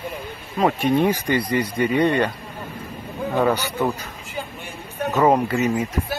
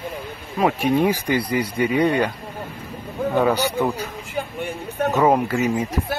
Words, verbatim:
Ну, тенистые здесь деревья растут. Гром гремит.